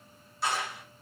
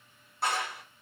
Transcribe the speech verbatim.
(no speech)